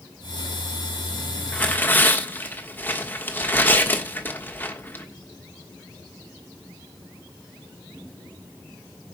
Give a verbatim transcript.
(no speech)